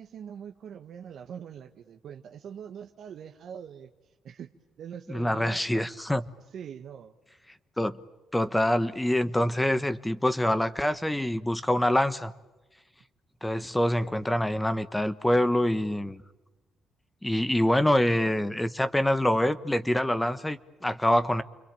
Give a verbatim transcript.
siendo muy colombiana la forma en la que se cuenta. Eso no, no está alejado de, de nuestro La realidad. lenguaje. Sí, no. To- Total. Y entonces el tipo se va a la casa y busca una lanza. Entonces todos se encuentran ahí en la mitad del pueblo y, y, y bueno, eh, este apenas lo ve, le tira la lanza y acaba con él.